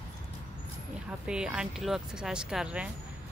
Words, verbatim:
यहाँ पे आंटी लोग एक्सरसाइज कर रहे हैं।